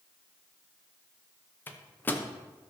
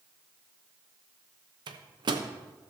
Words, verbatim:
(no speech)